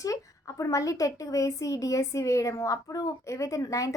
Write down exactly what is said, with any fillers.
వచ్చి అప్పుడు మళ్ళీ టెట్ వేసి డిఎస్సి వేయడము, అప్పుడు ఏవైతే నైన్త్